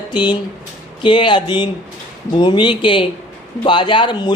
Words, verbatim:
तीन के अधीन भूमि के बाजार मूल्य